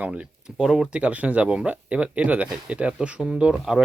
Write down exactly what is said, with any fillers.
Only. পরবর্তী কালেকশনে যাব আমরা। এবার এটা দেখাই, এটা এত সুন্দর আরও